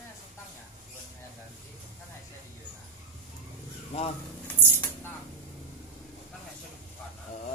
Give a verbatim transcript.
tăng nhỉ? Bukan kayak ganti, kan hasilnya di Yuna. Nah. Tăng. Tăng hasilnya bukan.